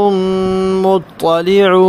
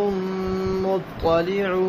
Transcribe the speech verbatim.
مطلع